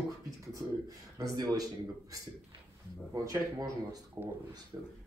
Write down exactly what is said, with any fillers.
Купить, который разделочник, допустим. Да. Получать можно с такого велосипеда.